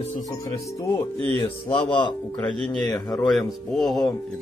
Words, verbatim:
Ісусу Христу і слава Україні, героям з Богом!